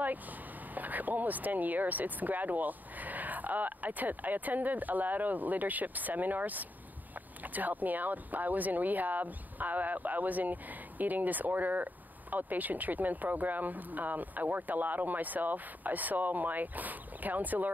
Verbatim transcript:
Like almost ten years, it's gradual. Uh, I, t I attended a lot of leadership seminars to help me out. I was in rehab. I, I was in eating disorder outpatient treatment program. Mm-hmm. um, I worked a lot on myself. I saw my counselor